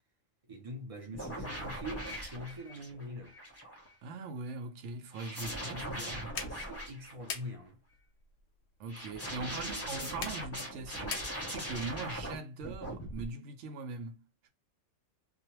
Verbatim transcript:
Et donc, bah, je me suis dit, ok, je suis entré dans mon monde. Ah ouais, ok, il faudrait que je le C'est extraordinaire. Ok, et en parlant, en parlant de duplication, c'est que moi j'adore me dupliquer moi-même.